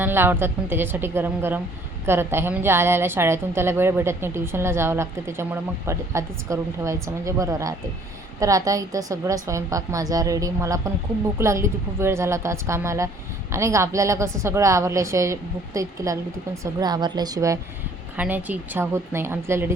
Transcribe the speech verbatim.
मला आवडतात पण त्याच्यासाठी गरम गरम करत आहे. म्हणजे आल्या आल्या शाळेतून त्याला वेळ भेटत नाही, ट्युशनला जावं लागते, त्याच्यामुळे मग आधीच करून ठेवायचं म्हणजे बरं राहते. तर आता इथं सगळं स्वयंपाक माझा रेडी. मला पण खूप भूक लागली होती, खूप वेळ झाला होता आज कामाला. आणि आपल्याला कसं सगळं आवरल्याशिवाय भूक तर इतकी लागली होती पण सगळं आवरल्याशिवाय खाण्याची इच्छा होत नाही. आमच्या लेडीज